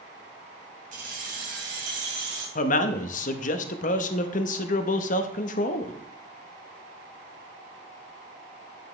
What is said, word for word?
Her manners suggest a person of considerable self control.